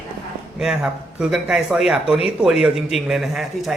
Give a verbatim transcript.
เนี่ยครับคือกรรไกรซอยหยาบตัวนี้ตัวเดียวจริงๆเลยนะฮะที่ใช้